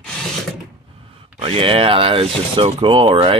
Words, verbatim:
Well, yeah, that is just so cool, right?